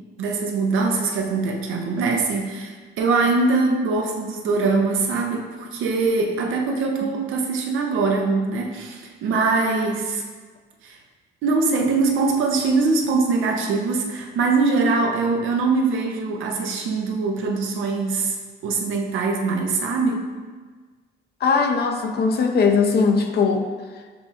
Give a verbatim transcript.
dessas mudanças que aconte que acontecem, eu ainda gosto dos doramas, sabe, porque até porque eu tô tô assistindo agora, né, mas não sei, tem os pontos positivos e os pontos negativos, mas no geral eu eu não me vejo assistindo produções ocidentais mais, sabe? Ai, nossa, com certeza, assim, tipo.